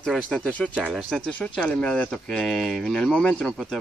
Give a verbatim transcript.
Le assistente sociale, l'assistente sociale mi ha detto che nel momento non poteva